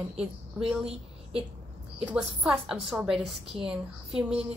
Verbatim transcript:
and it really it it was fast absorbed by the skin. A few minutes